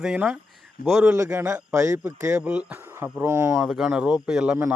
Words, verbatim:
பார்த்தீங்கன்னா போர்வெல்லுக்கான pipe cable அப்புறம் அதுக்கான ரோப்பு எல்லாமே